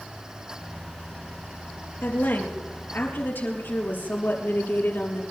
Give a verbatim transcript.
At length, after the temperature was somewhat mitigated on the